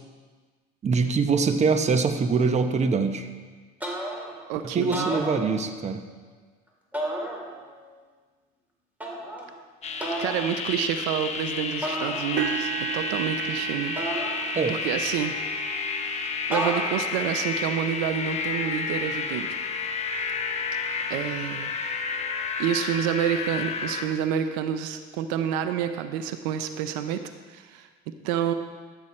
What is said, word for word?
de que você tem acesso a figuras de autoridade. A quem você levaria esse cara? Cara, é muito clichê falar o presidente dos Estados Unidos. É totalmente clichê, né? É. Porque assim, levando em consideração que a humanidade não tem um líder evidente. É... E os filmes americanos, os filmes americanos contaminaram minha cabeça com esse pensamento. Então...